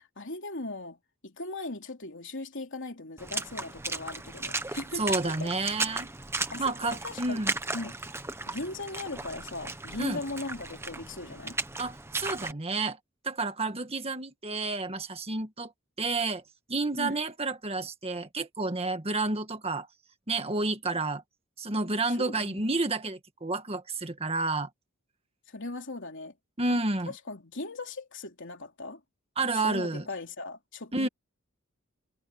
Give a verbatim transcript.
あれでも、行く前にちょっと予習していかないと難しそうなところはあるけどね。そうだね。まあ、あそこか、うん、うん。確か銀座にあるからさ、銀座うん。もなんか絶対できそうじゃない？あ、そうだね。だから歌舞伎座見て、まあ、写真撮って、銀うん。座ね、プラプラして、結構ね、ブランドとかね、多いから、そのブランドがそうだね。見るだけで結構ワクワクするから、それはそうだね。うあ、ん、確か銀座シックスってなかった？あるあすごいでる。かいさ、ショッピング。